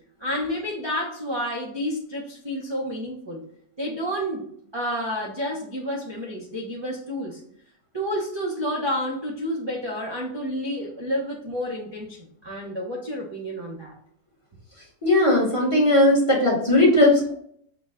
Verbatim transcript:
And maybe that's why these trips feel so meaningful. They don't uh, just give us memories, they give us tools. Tools to slow down, to choose better, and to li- live with more intention. And what's your opinion on that? Yeah, something else that luxury trips